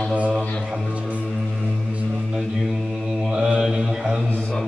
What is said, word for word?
على محمد وآل محمد.